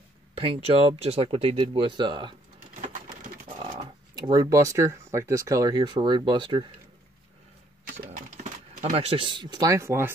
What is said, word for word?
paint job, just like what they did with uh, uh, Roadbuster, like this color here for Roadbuster. So I'm actually thankful I